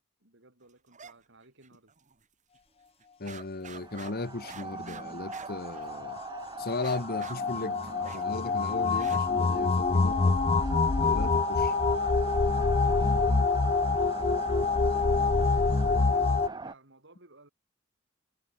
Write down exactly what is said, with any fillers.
بجد والله كنت كان عليك إيه النهارده؟ آه كان عليا بوش النهارده، لعبت آه بس انا العب بوش بول ليج. النهارده كان اول يوم عشان بقالي فتره موقف، فبدات بوش. لا الموضوع بيبقى